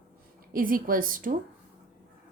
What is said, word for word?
is equals to